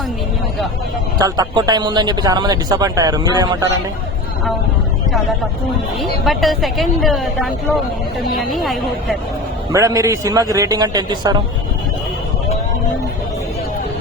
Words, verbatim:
చాలా తక్కువ టైం ఉందని చెప్పి చాలా మంది డిసప్పాయింట్ అయ్యారు, మీరేమంటారండి? అవును, చాలా తక్కువ ఉంది, బట్ సెకండ్ దాంట్లో ఉంటుంది అని ఐ హోప్ దట్. మేడం, మీరు ఈ సినిమాకి రేటింగ్ అంటే ఎంత ఇస్తారు?